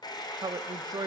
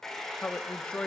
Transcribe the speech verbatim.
how it enjoy